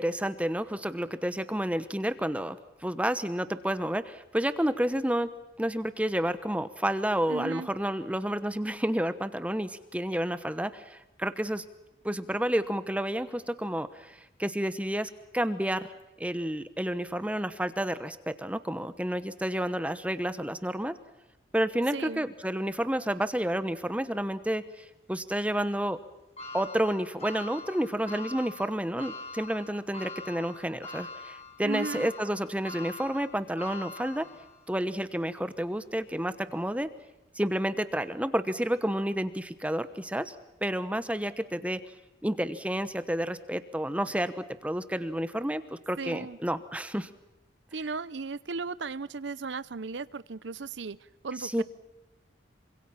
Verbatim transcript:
Interesante, ¿no? Justo lo que te decía como en el kinder cuando, pues, vas y no te puedes mover, pues, ya cuando creces no no siempre quieres llevar como falda o a lo Ujú. mejor no los hombres no siempre quieren llevar pantalón y si quieren llevar una falda, creo que eso es, pues, superválido, como que lo veían justo como que si decidías cambiar el el uniforme era una falta de respeto, ¿no? Como que no ya estás llevando las reglas o las normas, pero al final creo que, Sí. pues, el uniforme, o sea, vas a llevar uniforme, solamente, pues, estás llevando otro unifo bueno, no otro uniforme, o sea, el mismo uniforme, ¿no? Simplemente no tendría que tener un género, o sea, tienes Ujú. estas dos opciones de uniforme, pantalón o falda, tú elige el que mejor te guste, el que más te acomode, simplemente tráelo, ¿no? Porque sirve como un identificador, quizás, pero más allá que te dé inteligencia, o te dé respeto, no sé, algo te produzca el uniforme, pues creo que Sí. no. Sí, ¿no? Y es que luego también muchas veces son las familias, porque incluso si pon tú Sí. que